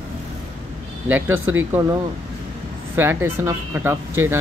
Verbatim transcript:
lactose ఫ్రీకోలో fat ఎసెనఫ్ cut off చేయడానికి